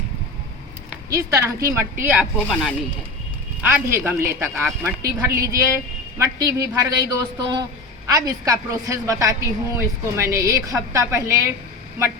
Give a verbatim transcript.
इस तरह की मट्टी आपको बनानी है। आधे गमले तक आप मट्टी भर लीजिए। मट्टी भी भर गई दोस्तों। अब इसका प्रोसेस बताती हूँ। इसको मैंने एक हफ्ता पहले मट्टी